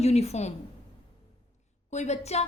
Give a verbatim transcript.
Uniform हो। कोई बच्चा